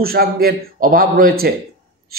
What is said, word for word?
পুরুষাঙ্গের অভাব রয়েছে।